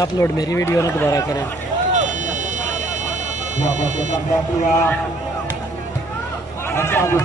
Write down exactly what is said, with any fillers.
Upload मेरी video ना दोबारा करें।